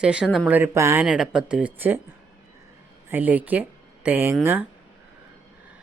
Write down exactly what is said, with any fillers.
ശേഷം നമ്മളൊരു പാൻ അടപ്പത്ത് വെച്ച് അതിലേക്ക് തേങ്ങ,